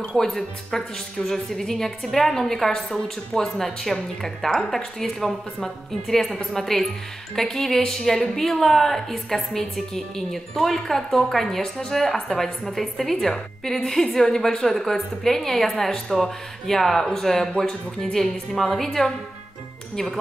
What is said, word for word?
выходит практически уже в середине октября, но мне кажется, лучше поздно, чем никогда. Так что, если вам посмо- интересно посмотреть, какие вещи я любила из косметики и не только, то, конечно же, оставайтесь смотреть это видео. Перед видео небольшое такое отступление. Я знаю, что я уже больше двух недель не снимала видео, не выкладывала.